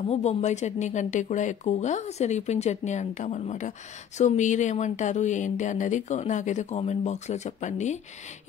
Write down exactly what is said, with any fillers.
బొంబాయి చట్నీ కంటే కూడా ఎక్కువగా శనగపిండి చట్నీ అంటాం అనమాట. సో మీరేమంటారు ఏంటి అన్నది నాకైతే కామెంట్ బాక్స్లో చెప్పండి.